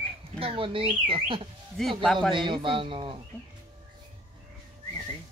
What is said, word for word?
Está bonito. Sí, papá de mano.